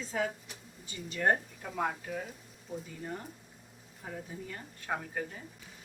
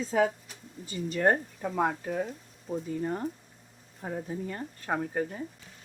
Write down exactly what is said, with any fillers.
के साथ जिंजर, टमाटर, पुदीना, हरा धनिया शामिल कर दें।